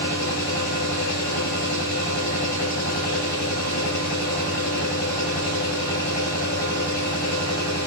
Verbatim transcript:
(no speech)